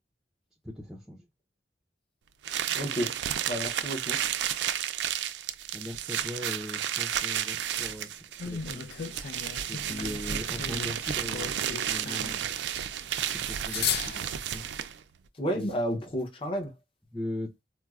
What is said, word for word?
qui peut te faire changer. Ok, bah, merci beaucoup. Merci à toi, euh, je pense qu'on va sur cette vidéo. Et puis, euh, encore merci d'avoir été là. Ouais, bah, au prochain live.